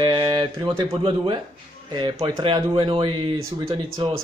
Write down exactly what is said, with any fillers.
Eh, il primo tempo due a due e poi tre a due noi subito a inizio